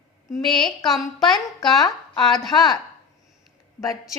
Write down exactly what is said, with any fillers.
में कंपन का आधार। बच्चों